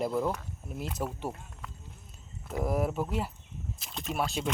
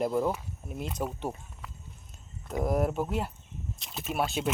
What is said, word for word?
बरोबर आणि मी चौथो. तर बघूया किती मासे भेट